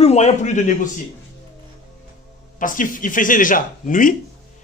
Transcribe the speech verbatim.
Plus moyen pour lui de négocier. Parce qu'il faisait déjà nuit.